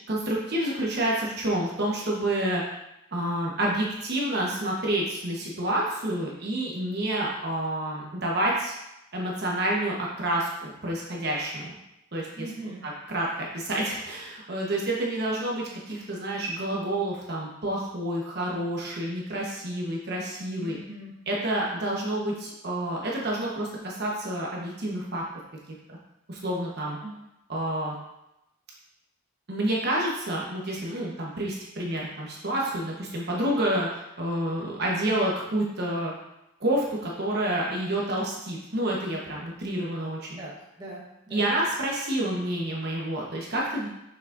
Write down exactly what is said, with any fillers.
Конструктив заключается в чем? В том, чтобы а, объективно смотреть на ситуацию и не а, давать эмоциональную окраску происходящему. То есть, если Мгм. так кратко описать, э, то есть это не должно быть каких-то, знаешь, глаголов там плохой, хороший, некрасивый, красивый. Мгм. Это должно быть, э, это должно просто касаться объективных фактов каких-то. Условно там, М. э, мне кажется, вот если, ну, там, привести в пример там, ситуацию, допустим, подруга э, одела какую-то кофту, которая ее толстит. Ну, это я прям утрированно очень. Так, да, И да. она спросила мнение моего, то есть как ты